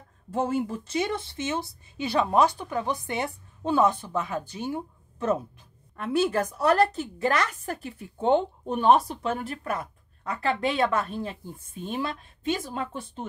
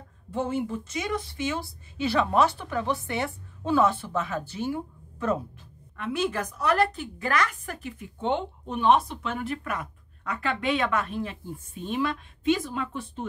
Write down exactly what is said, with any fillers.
vou embutir os fios e já mostro para vocês o nosso barradinho pronto. Amigas, olha que graça que ficou o nosso pano de prato. Acabei a barrinha aqui em cima, fiz uma costura